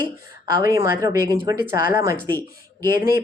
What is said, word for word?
ఆవు నెయ్యి మాత్రం ఉపయోగించుకుంటే చాలా మంచిది. గేదె నెయ్యి